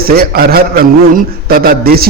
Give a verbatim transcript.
से अरहर रंगून तथा देसी